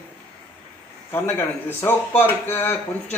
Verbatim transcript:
கருணக்கிழங்கு இது சிவப்பாக இருக்க கொஞ்சம்